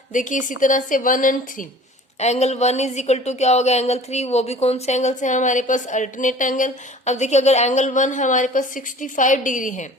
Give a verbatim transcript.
देखिए इसी तरह से one and three, angle one is equal to क्या होगा एंगल थ्री, वो भी कौन से एंगल से है हमारे पास अल्टरनेट एंगल। अब देखिए अगर एंगल वन हमारे पास सिक्सटी फाइव डिग्री है